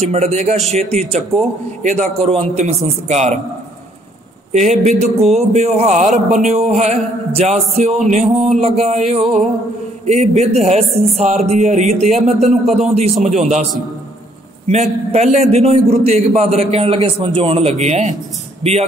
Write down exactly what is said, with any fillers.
चिमड़ देगा छेती चक्को एदा करो अंतिम संस्कार। एह बिद को व्यवहार बन्यो है जास्यो नेहो लगायो। ये बिद है संसार दी रीत है। मैं तेनों कदों दी समझाउंदा सी, मैं पहले दिनों ही गुरु तेग बहादुर कहण लगे समझाउण लगे हैं भी